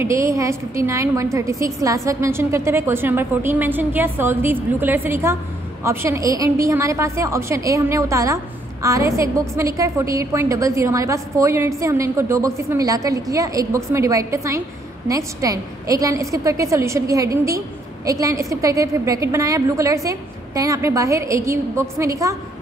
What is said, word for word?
Day hash fifty nine one thirty six last वक्त mention करते हुए क्वेश्चन नंबर फोर्टीन मेंशन किया। Solve this blue colour से लिखा। ऑप्शन ए एंड बी हमारे पास है। ऑप्शन ए हमने उतारा, आर एस एक बॉक्स में लिखा है forty eight point double zero हमारे पास फोर यूनिट से हमने इनको दो बॉक्सेस में मिलाकर लिख लिया। एक बॉक्स में डिवाइड का साइन। नेक्स्ट टेन, एक लाइन स्किप करके सोल्यूशन की हेडिंग दी, एक लाइन स्किप करके फिर ब्रैकेट बनाया ब्लू कलर से। टेन आपने बाहर एक ही बॉक्स में लिखा।